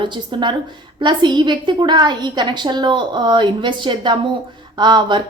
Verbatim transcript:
ఆలోచిస్తున్నారు. ప్లస్ ఈ వ్యక్తి కూడా ఈ కనెక్షన్లో ఇన్వెస్ట్ చేద్దాము, వర్క్